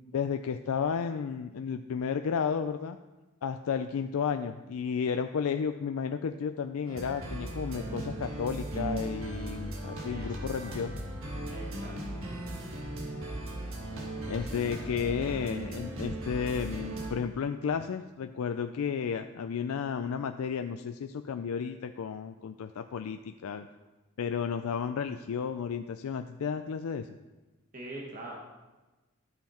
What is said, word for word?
desde que estaba en, en el primer grado, ¿verdad? Hasta el quinto año. Y era un colegio, me imagino que el tuyo también era, tenía como cosas católicas y así, grupo religioso. Este, que, este, por ejemplo, en clases, recuerdo que había una, una materia, no sé si eso cambió ahorita con, con toda esta política, pero nos daban religión, orientación. ¿A ti te dan clase de eso? Sí, claro.